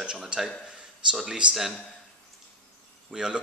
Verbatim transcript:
on a tape. So at least then we are looking